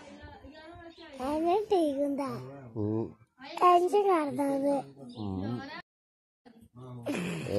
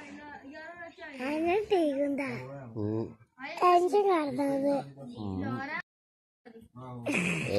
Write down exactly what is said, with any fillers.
कैंच कर दो।